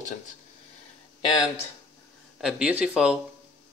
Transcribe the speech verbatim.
And a beautiful